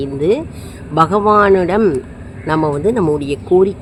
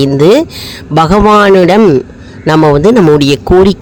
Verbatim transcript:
இந்த பகவானிடம் நம்ம வந்து நம்முடைய கோரிக்கை